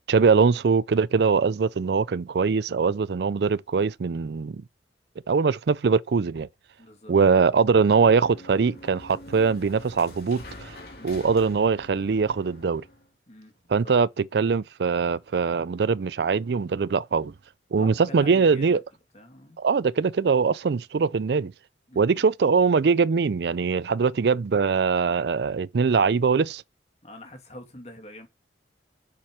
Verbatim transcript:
تشابي الونسو كده كده هو اثبت ان هو كان كويس، او اثبت ان هو مدرب كويس من من اول ما شفناه في ليفركوزن يعني. بالظبط. وقدر ان هو ياخد فريق كان حرفيا بينافس على الهبوط، وقدر ان هو يخليه ياخد الدوري. مم. فانت بتتكلم في في مدرب مش عادي، ومدرب لا قوي. ومن اه ساعه ما جه دي، كهنجات وبتاع. اه ده كده كده هو اصلا اسطوره في النادي. مم. واديك شفت اول ما جه جاب مين يعني، لحد دلوقتي جاب آه اتنين لعيبه ولسه. انا حاسس هاوسن ده هيبقى جامد.